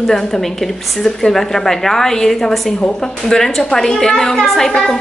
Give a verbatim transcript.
Dan também, que ele precisa porque ele vai trabalhar e ele tava sem roupa. Durante a quarentena eu não saí pra comprar